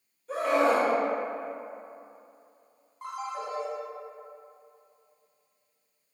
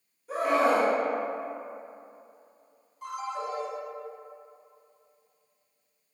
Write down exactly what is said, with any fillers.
(no speech)